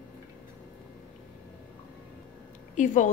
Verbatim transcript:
E volto.